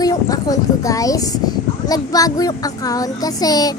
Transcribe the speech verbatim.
Yung account ko guys, nagbago yung account kasi